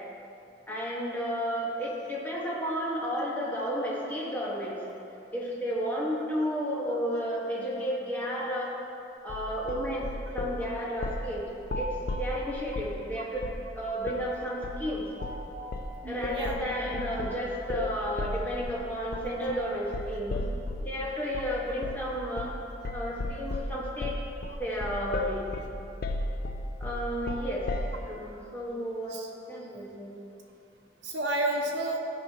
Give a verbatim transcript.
and uh, it depends upon all the government state governments if they want to uh, educate their uh, uh, women from their uh, state. It's their initiative. They have to uh, bring up some schemes Mm, rather yeah, than uh, just uh, depending upon central government schemes. They have to uh, bring some uh, uh, schemes from state uh, bodies. Uh, yes. Uh, so what can I say? so I also